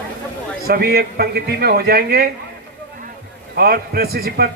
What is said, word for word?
सभी एक पंक्ति में हो जाएंगे और प्रशस्ति पत्र